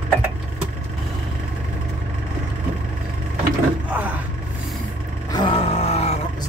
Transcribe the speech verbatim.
Ah. Ah, that was